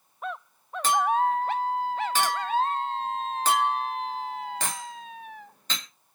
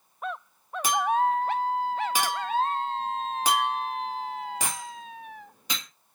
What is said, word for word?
(no speech)